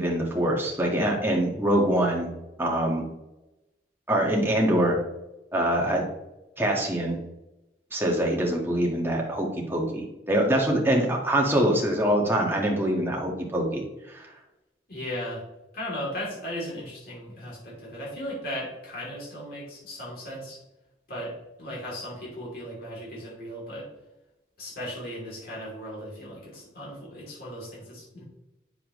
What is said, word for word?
in the Force, like in Rogue One, um, or in Andor, uh, Cassian says that he doesn't believe in that hokey pokey. They, that's what, and Han Solo says it all the time. I didn't believe in that hokey pokey. Yeah, I don't know. That's that is an interesting aspect of it. I feel like that kind of still makes some sense, but like how some people would be like magic isn't real, but especially in this kind of world, I feel like it's unavo it's one of those things that's